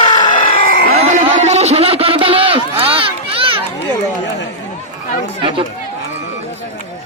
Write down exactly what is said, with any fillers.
সবাই করতালে